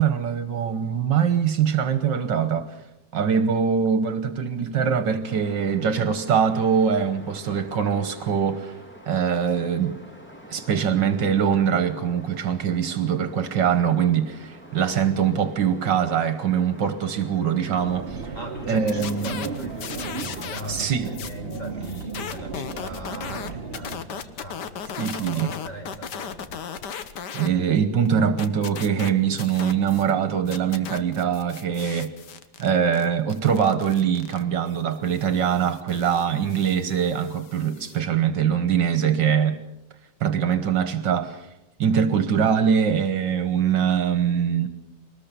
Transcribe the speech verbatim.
Ma non l'avevo mai sinceramente valutata. Avevo valutato l'Inghilterra perché già c'ero stato, è un posto che conosco, eh, specialmente Londra, che comunque ci ho anche vissuto per qualche anno, quindi la sento un po' più casa, è come un porto sicuro, diciamo. Ah, tu ci hai vissuto a Londra, Ehm, quindi hai sì, un'esperienza di- della vita sì, sì. interessante. E il punto era appunto che mi sono innamorato della mentalità che eh, ho trovato lì, cambiando da quella italiana a quella inglese, ancora più specialmente londinese, che è praticamente una città interculturale e un, um,